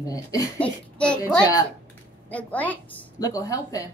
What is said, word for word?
Look what? Look what? Look, I'll help him.